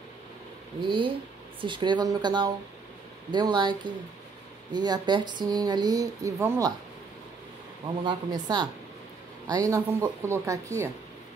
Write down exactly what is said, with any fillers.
E se inscreva no meu canal, dê um like e aperte o sininho ali e vamos lá. Vamos lá começar? Aí nós vamos colocar aqui, ó,